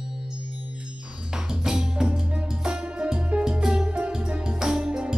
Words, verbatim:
(no speech)